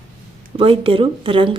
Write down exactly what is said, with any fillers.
ವೈದ್ಯರು ರಂಗ